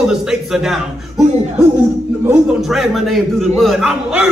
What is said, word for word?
the stakes are down. Who, who, who, who gonna drag my name through the mud? I'm learning.